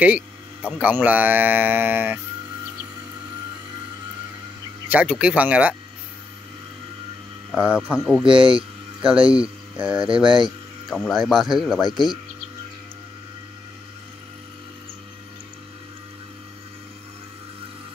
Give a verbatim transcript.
ký, tổng cộng là sáu mươi ký phân rồi đó. À, phân u giê, kali, đê bê cộng lại ba thứ là bảy ký.